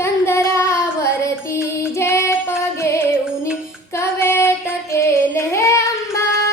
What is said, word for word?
चंद्रावरती जे पगेऊनी कवेत केले